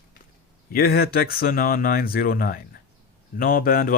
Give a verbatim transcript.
ये है taxon are nine zero nine, now band